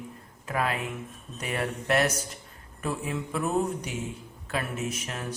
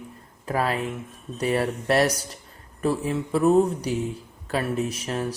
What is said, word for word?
trying their best to improve the conditions